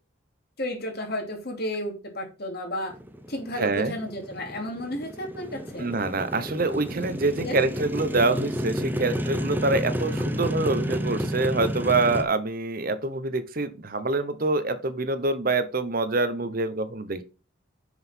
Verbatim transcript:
চরিত্রটা হয়তো ফুটে উঠতে পারত না বা ঠিকভাবে হ্যাঁ। বোঝানো যেত না। এমন মনে হয়েছে আপনার কাছে? না, না। আসলে ঐখানে যে, যে ক্যারেক্টার গুলো দেওয়া হইছে, সেই ক্যারেক্টার গুলো তারা এত সুন্দরভাবে অভিনয় করছে, হয়তোবা আমি এত মুভি দেখছি, ধামালের মতো এত বিনোদন বা এত মজার মুভি আমি কখনো দেখ